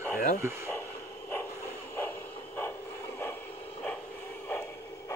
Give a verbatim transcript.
Yeah.